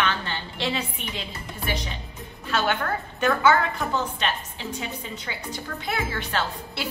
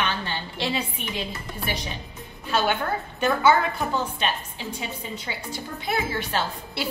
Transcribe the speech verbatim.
on them in a seated position. However, there are a couple steps and tips and tricks to prepare yourself if